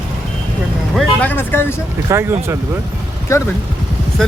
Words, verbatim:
पण होय लग्नाचं काय विषय ते काय घेऊन चाललं बरं कॅडबरी